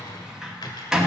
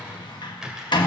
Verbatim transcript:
(no speech)